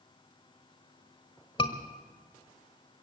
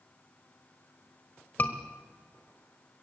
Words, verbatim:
(no speech)